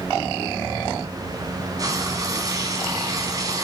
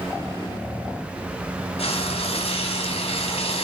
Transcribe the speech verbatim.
(no speech)